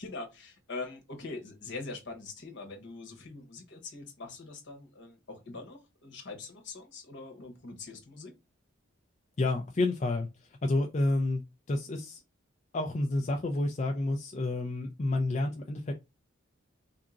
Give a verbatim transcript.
Genau. Ähm, okay, sehr, sehr spannendes Thema. Wenn du so viel über Musik erzählst, machst du das dann ähm, auch immer noch? Schreibst du noch Songs oder, oder produzierst du Musik? Ja, auf jeden Fall. Also ähm, das ist auch eine Sache, wo ich sagen muss, ähm, man lernt im Endeffekt